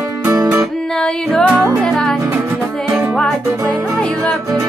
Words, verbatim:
Now you know that I am nothing quite the way I love it.